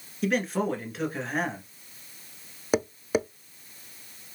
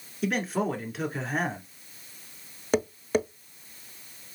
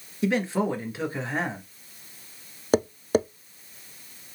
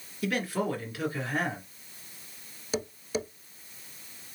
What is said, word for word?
He bent forward and took her hand.